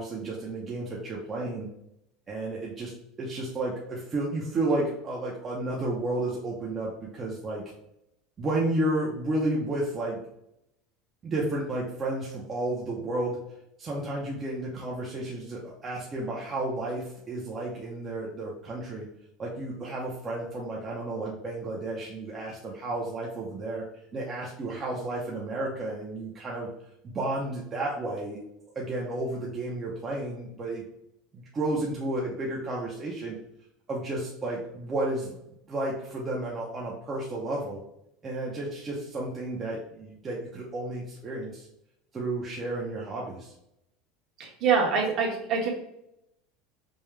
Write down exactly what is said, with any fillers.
honestly just in the games that you're playing, and it just it's just like I feel you feel like uh, like another world is opened up because like when you're really with like different like friends from all over the world, sometimes you get into conversations asking about how life is like in their their country. Like you have a friend from like I don't know like Bangladesh, and you ask them how's life over there. And they ask you how's life in America, and you kind of bond that way again over the game you're playing. But it grows into a bigger conversation of just like what is like for them on a, on a personal level, and it's just, just something that you, that you could only experience through sharing your hobbies. Yeah, I, I, I could